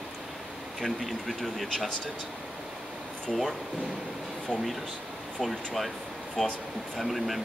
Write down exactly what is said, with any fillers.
can be individually adjusted. Four, four meters, four-wheel drive, four family members.